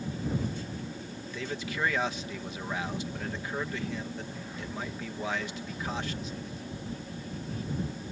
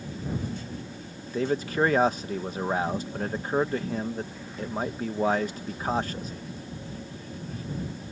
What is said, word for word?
David's curiosity was aroused, but it occurred to him that it might be wise to be cautious.